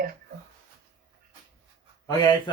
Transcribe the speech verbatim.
Okay, so